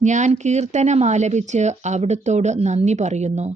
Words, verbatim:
ഞാൻ കീർത്തനമാലപിച്ച് അവിടുത്തോട് നന്ദി പറയുന്നു.